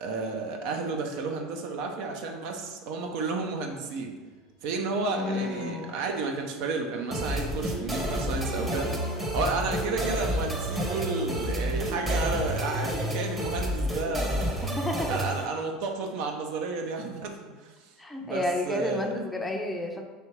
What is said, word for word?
آه، اهله دخلوه هندسه بالعافيه عشان بس هم كلهم مهندسين، في ان هو يعني عادي ما كانش فارق له، كان مثلا عايز يخش كمبيوتر ساينس او كده. هو انا كده كده المهندسين دول يعني حاجه عادي، كان المهندس ده انا انا متفق مع النظريه دي عامه. يعني بس كان المهندس غير اي شخص